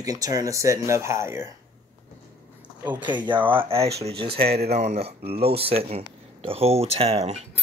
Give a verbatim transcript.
you can turn the setting up higher. Okay, y'all, I actually just had it on the low setting the whole time.